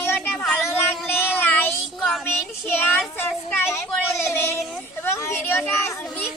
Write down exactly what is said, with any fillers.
ভিডিওটা ভালো লাগলে লাইক, কমেন্ট, শেয়ার, সাবস্ক্রাইব করে দেবেন এবং ভিডিওটা